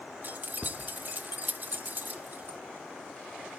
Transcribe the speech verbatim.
(no speech)